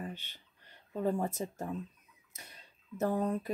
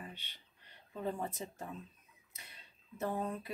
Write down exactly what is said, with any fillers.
au mois de septembre. Donc,